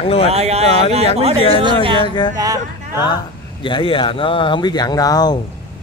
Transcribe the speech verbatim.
luôn rồi, rồi, rồi, rồi nó dặn nó về luôn kìa kìa. Đó, dễ à, nó không biết dặn đâu.